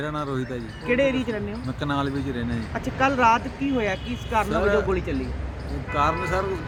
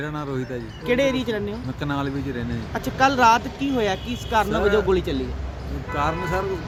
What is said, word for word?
ਮੇਰਾ ਨਾਮ ਰੋਹਿਤ ਹੈ ਜੀ। ਕਿਹੜੇ ਏਰੀਆ 'ਚ ਰਹਿੰਦੇ ਹੋ? ਮੈਂ ਕਨਾਲ ਵਿੱਚ ਰਹਿੰਦਾ ਜੀ। ਅੱਛਾ, ਕੱਲ ਰਾਤ ਕੀ ਹੋਇਆ, ਕਿਸ ਕਾਰਨ ਵਜੋਂ ਗੋਲੀ ਚੱਲੀ? ਕਾਰਨ ਸਰ